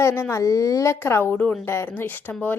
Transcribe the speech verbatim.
തന്നെ നല്ല ക്രൗഡും ഉണ്ടായിരുന്നു. ഇഷ്ടംപോലെ